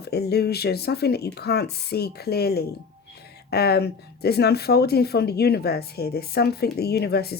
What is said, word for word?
illusion, something that you can't see clearly. Um, there's an unfolding from the universe here. There's something the universe is